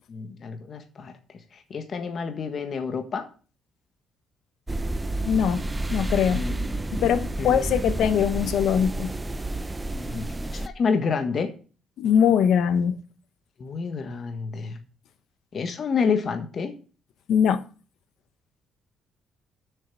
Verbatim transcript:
Mm, algunas partes. ¿Y este animal vive en Europa? No, no creo. Pero puede ser que tenga un zoológico. Mm, ¿Es un animal grande? Muy grande. Muy grande. ¿Es un elefante? No,